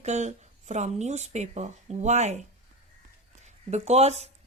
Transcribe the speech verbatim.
from newspaper. Why? Because